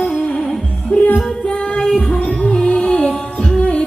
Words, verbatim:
เพราะใจของพี่เคย